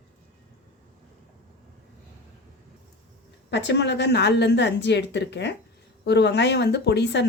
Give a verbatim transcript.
பச்சை மிளகாய் நாலுலேருந்து அஞ்சு எடுத்திருக்கேன். ஒரு வெங்காயம் வந்து பொடிசாக